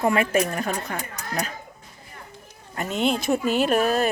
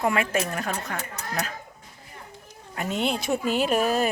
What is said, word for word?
ก็ไม่เต็งนะคะลูกค้านะอันนี้ชุดนี้เลย